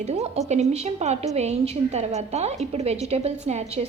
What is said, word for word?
లేదు. ఒక నిమిషం పాటు వేయించిన తర్వాత ఇప్పుడు వెజిటేబుల్స్ని యాడ్ చేసి